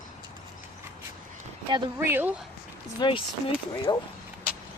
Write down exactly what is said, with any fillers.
Now the reel is a very smooth reel.